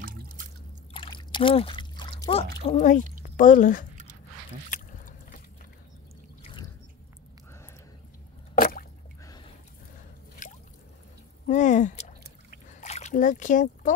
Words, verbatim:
Oh, oh, may pearl. Nè, lơ khen